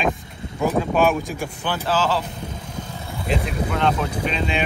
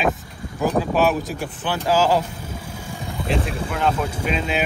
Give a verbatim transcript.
Broken apart, we took the front off. We had to take the front off, put it in there.